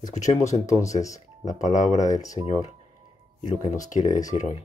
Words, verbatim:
Escuchemos entonces la palabra del Señor y lo que nos quiere decir hoy.